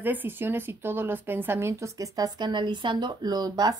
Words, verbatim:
decisiones y todos los pensamientos que estás canalizando los vas